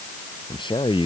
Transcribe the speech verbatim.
I'm sure you